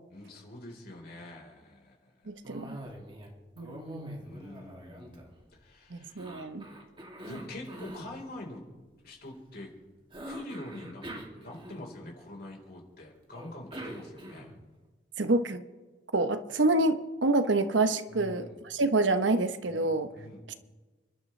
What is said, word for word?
うん、そうですよね。Este tema. Madre mía, cómo me duele la garganta. ですね。でも結構海外の人って来るようにな、なってますよね、コロナ以降って。ガンガン来てますよね。すごく、こう、そんなに音楽に詳しく、詳しい方じゃないですけど、うん。き